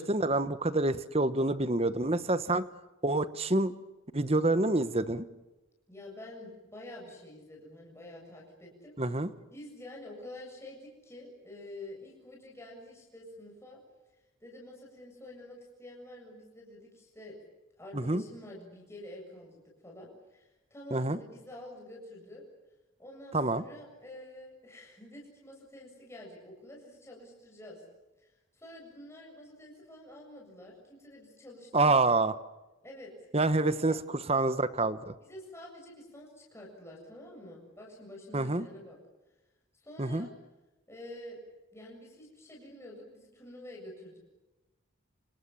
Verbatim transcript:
de ben bu kadar eski olduğunu bilmiyordum. Mesela sen o Çin videolarını mı izledin? Ya ben bayağı bir şey izledim. Hani bayağı takip ettim. Hı hı. Biz yani o kadar şeydik ki e, ilk hoca geldi işte sınıfa. Dedi masa tenisi oynamak isteyen var mı? Biz de dedik işte Hı hı. arkadaşım vardı Bilge'yle ev kaldırdık falan. Hı Tamam hı. dedi bizi aldı götürdü. Ondan Tamam. sonra e, dedi ki masa tenisi gelecek okula sizi çalıştıracağız. Sonra bunlar masa tenisi falan almadılar. Kimse de bizi çalıştırmadı. Aa, Evet. yani hevesiniz kursağınızda kaldı. Bize sadece lisans çıkarttılar tamam mı? Bak şimdi Hı başımıza hı. gelene bak. Hı hı. Sonra e, yani biz hiçbir şey bilmiyorduk. Bizi turnuvaya götürdü.